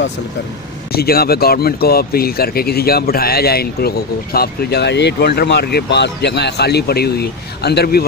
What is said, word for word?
हासिल करें। किसी जगह पे गवर्नमेंट को अपील करके किसी जगह बिठाया जाए इन लोगों को, साफ सुथरी जगह। ये ट्वेंटर मार्केट के पास जगह खाली पड़ी हुई है, अंदर भी